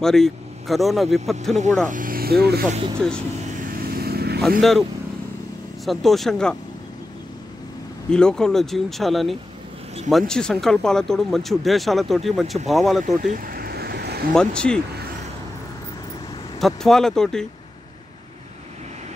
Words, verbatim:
మరి కరోనా విపత్తును కూడా దేవుడు తప్పించేసి అందరూ సంతోషంగా ఈ లోకంలో జీవించాలని మంచి సంకల్పాలతో, మంచి ఉద్దేశాలతోటి, మంచి భావాలతోటి, మంచి తత్వాలతోటి